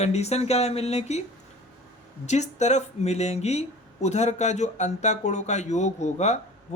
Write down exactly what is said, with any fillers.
condition क्या है मिलने की, जिस तरफ मिलेंगी उधर का जो अंतःकोणों का योग होगा